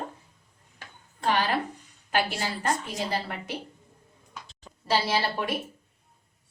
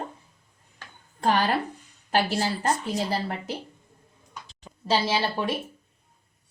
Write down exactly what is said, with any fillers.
కారం తగినంత, తినేదాన్ని బట్టి, ధనియాల పొడి